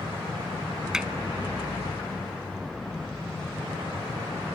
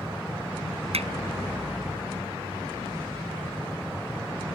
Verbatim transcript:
(no speech)